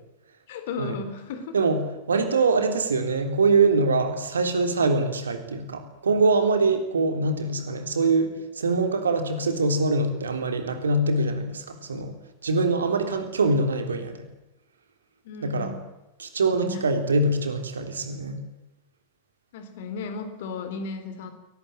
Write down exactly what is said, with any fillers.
うん。うん。でも、割とあれですよね、こういうのが最初で最後の機会っていうか、今後はあんまりこう、なんていうんですかね、そういう専門家から直接教わるのってあんまりなくなってくるじゃないですか。その自分のあまりかん興味のない分野で。うん。だから、貴重な機会といえば貴重な機会ですよね。確かにね、もっとにねん生さん